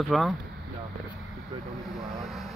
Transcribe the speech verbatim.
Wel? Ja, ik weet ook niet waar.